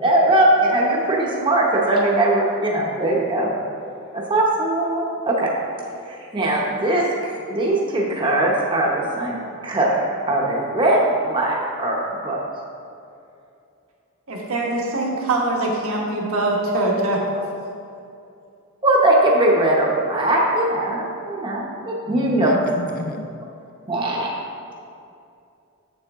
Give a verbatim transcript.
That rough, you know, you're pretty smart, because I mean, I, you know, there you go. That's awesome. Okay. Now, this, these two cards are the same color. Are they red, black, or both? If they're the same color, they can't be both, Toto. Well, they can be red or black, you know, you know, you know. Yeah.